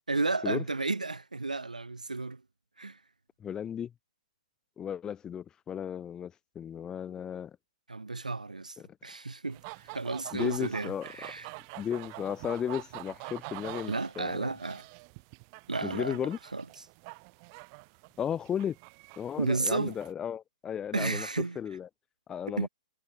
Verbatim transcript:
لا انت سيدورف. بعيد. لا لا مش سيدورف. هولندي. ولا سيدورف ولا ماستن ولا. كان بشعر يا اسطى. خلاص خلصت ديفيس يعني. اه. ديفيس اه أصل أنا ديفيس محشور في دماغي مش. لا لا مش لا ديفيس لا برضه. خالص. اه خلت. اه لا يا عم ده بالظبط. اه أي- لا انا محشور في ال... انا